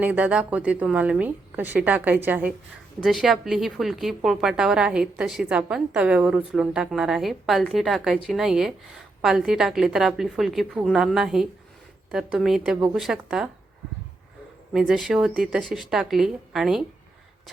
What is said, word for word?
एकदा दाखवते तुम्हाला मी कशी टाकायची आहे। जशी आपली ही फुलकी पोळपाटावर आहे तशीच आपण तव्यावर उचलून टाकणार आहे। पालथी टाकायची नाही आहे, पालथी टाकली तर आपली फुलकी फुगणार नाही। तर तुम्ही इथे बघू शकता मी जशी होती तशीच टाकली आणि